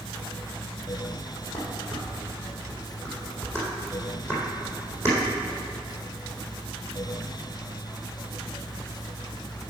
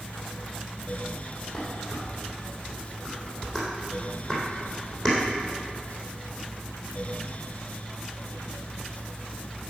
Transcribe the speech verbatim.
(no speech)